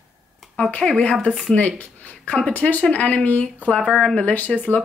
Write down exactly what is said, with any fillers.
Okay, we have the snake. Competition, enemy, clever, malicious, look